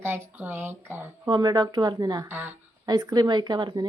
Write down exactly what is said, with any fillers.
Ice cream കഴിക്കാം. Homeo doctor പറഞ്ഞിനാ ice cream കഴിക്കാൻ പറഞ്ഞിന്?